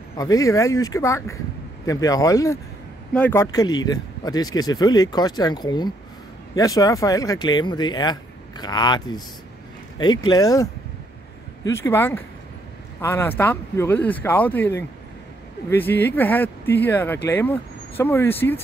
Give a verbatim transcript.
Og ved I hvad, Jyske Bank? Den bliver holdende, når I godt kan lide det. Og det skal selvfølgelig ikke koste jer en krone. Jeg sørger for al reklamen, og det er gratis. Er I ikke glade? Jyske Bank, Anders Dam, juridisk afdeling. Hvis I ikke vil have de her reklamer, så må I sige det til